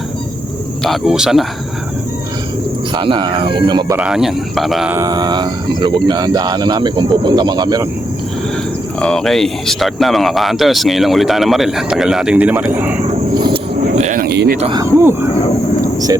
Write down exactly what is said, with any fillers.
tagusan na. Sana huwag na mabarahan yan para maluwag na daanan namin kung pupunta man kami ron. Okay, start na mga ka-hunters. Ngayon lang ulit tayo na maril. Tagal natin din na maril. Ayan, ang init oh. Woo. Set